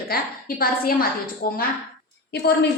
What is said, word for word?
இப்போ அரிசியை மாற்றி வச்சுக்கோங்க. இப்போ ஒரு மிக்ஸி